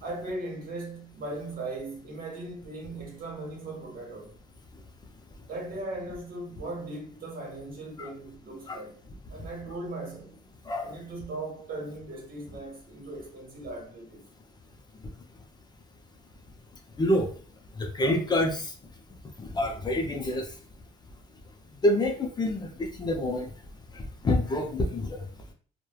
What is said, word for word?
I paid interest buying fries. Imagine paying extra money for potatoes. That day I understood what deep the financial pain looks like. And I told myself, I need to stop turning tasty snacks into expensive liabilities. You know, the credit cards are very dangerous. They make you feel rich in the moment and broke in the future.